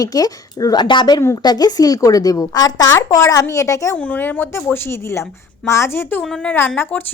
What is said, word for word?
একে ডাবের মুখটাকে সিল করে দেব। আর তারপর আমি এটাকে উনুনের মধ্যে বসিয়ে দিলাম। মা যেহেতু উনুনে রান্না করছিল